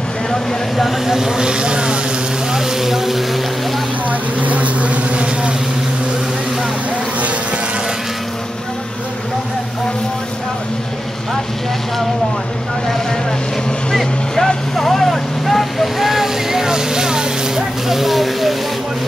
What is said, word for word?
Pero jalan-jalan dan boleh That's the